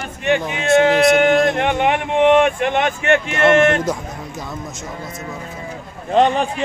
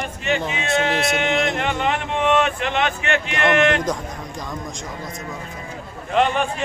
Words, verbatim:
اللهم صل وسلم على محمد. يا الله ما شاء الله تبارك الله.